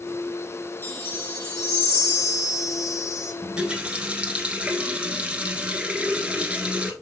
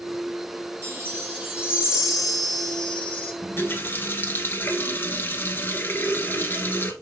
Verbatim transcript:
(no speech)